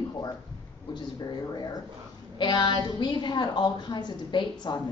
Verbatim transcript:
Corps, which is very rare. And we've had all kinds of debates on